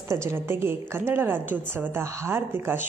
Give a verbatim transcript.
ಜನತೆಗೆ ಕನ್ನಡ ರಾಜ್ಯೋತ್ಸವದ ಹಾರ್ದಿಕ